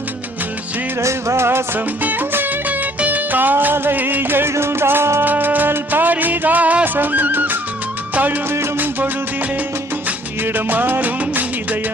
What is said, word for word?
சிறைவாசம் காலை எழுந்தால் பரிகாசம் தழுவிடும் பொழுதிலே இடமாறும் இதயம்